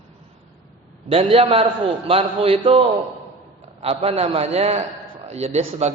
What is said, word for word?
Dan dia marfu. Marfu itu apa namanya? Ya dia sebagai